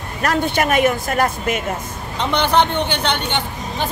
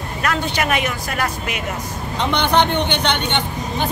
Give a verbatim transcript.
nandun siya ngayon sa Las Vegas. Ang masasabi ko kay Zaldi kasi